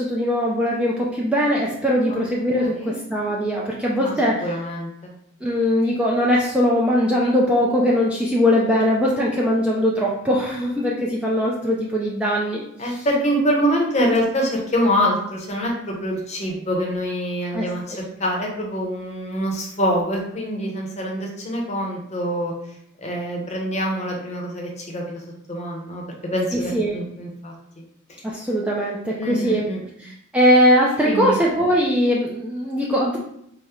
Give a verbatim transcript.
di nuovo volermi un po' più bene e spero di proseguire su questa via, perché a No, volte, sicuramente. mhmm, dico, non è solo mangiando poco che non ci si vuole bene, a volte anche mangiando troppo, perché si fanno altro tipo di danni. Eh, perché in quel momento in realtà cerchiamo altro, cioè non è proprio il cibo che noi Eh andiamo a sì. cercare, è proprio un uno sfogo e quindi senza rendercene conto, ehm, prendiamo la prima cosa che ci capita sotto mano, no, perché penso Sì, che sì. appunto infatti. Assolutamente, è Mh, mh, così. mh. Ehm, altre Quindi cose poi, mhmm, dico